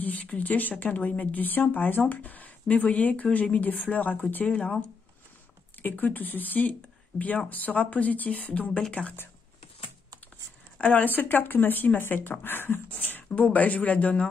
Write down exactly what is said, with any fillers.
difficulté, chacun doit y mettre du sien, par exemple. Mais voyez que j'ai mis des fleurs à côté, là. Et que tout ceci, bien, sera positif. Donc, belle carte. Alors, la seule carte que ma fille m'a faite. Hein. Bon, bah, je vous la donne. Hein.